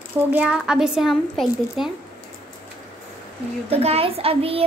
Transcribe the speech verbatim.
हो गया, अब इसे हम फेंक देते हैं। तो गाइस अभी ये